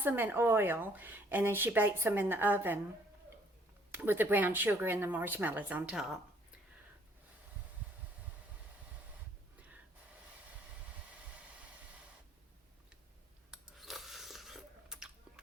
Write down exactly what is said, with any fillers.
them in oil, and then she bakes them in the oven with the brown sugar and the marshmallows on top.